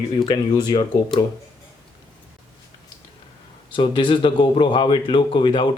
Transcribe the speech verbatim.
you can use your GoPro. So this is the GoPro, how it look without